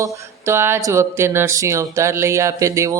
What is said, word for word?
તો આ જ વખતે નરસિંહ અવતાર લઈ આપે દેવો